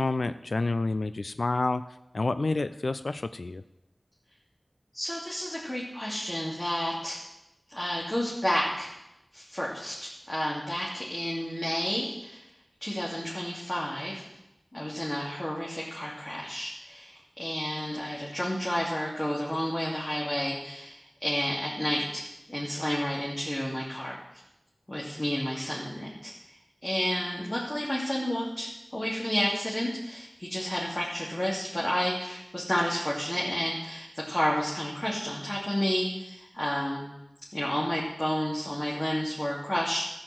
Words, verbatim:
moment genuinely made you smile and what made it feel special to you? So this is a great question that uh, goes back first. Um, back in May twenty twenty-five, I was in a horrific car crash, and I had a drunk driver go the wrong way on the highway and, at night and slam right into my car with me and my son in it. And luckily, my son walked away from the accident. He just had a fractured wrist, but I was not as fortunate, and the car was kind of crushed on top of me. Um, you know, all my bones, all my limbs were crushed.